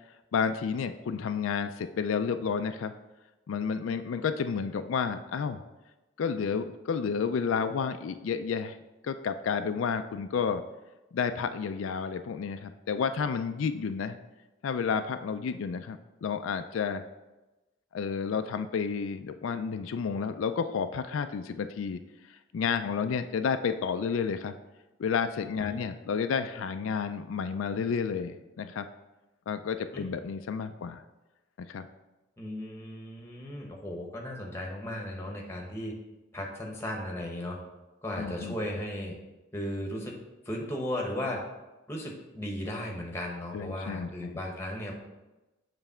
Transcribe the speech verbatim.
บางทีเนี่ยคุณทำงานเสร็จไปแล้วเรียบร้อยนะครับมันมันมันมันก็จะเหมือนกับว่าอ้าวก็เหลือก็เหลือเวลาว่างอีกเยอะแยะก็กลับกลายเป็นว่าคุณก็ได้พักยาวๆอะไรพวกนี้ครับแต่ว่าถ้ามันยืดหยุ่นนะถ้าเวลาพักเรายืดหยุ่นนะครับเราอาจจะเอ่อเราทำไปแบบว่าหนึ่งชั่วโมงแล้วเราก็ขอพักห้าถึงสิบนาทีงานของเราเนี่ยจะได้ไปต่อเรื่อยๆเลยครับเวลาเสร็จงานเนี่ยเราจะได้หางานใหม่มาเรื่อยๆเลยนะครับ ก็ก็จะเป็นแบบนี้เสียมากกว่านะครับอืมโอ้โฮก็น่าสนใจมากๆเลยเนาะในการที่พักสั้นๆอะไรอย่างงี้เนาะก็อาจจะอืมช่วยให้คือรู้สึกฟื้นตัวหรือว่ารู้สึกดีได้เหมือนกันเนาะเพราะว่าใช่คือบางๆครั้งเนี่ย